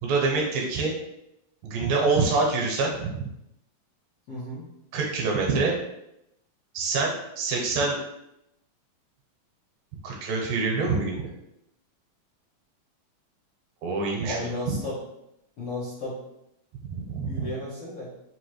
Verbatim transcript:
Bu da demektir ki günde on saat yürüsen hı hı. kırk kilometre, sen seksen kırk kilometre yürüyebiliyor musun günde? O iyiymiş. Abi non-stop non-stop yürüyemezsin de.